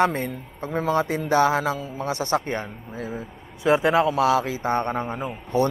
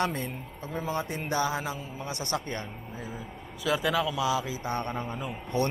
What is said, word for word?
Amin, pag may mga tindahan ng mga sasakyan, eh, swerte na ako makakita ka ng ano, Honda.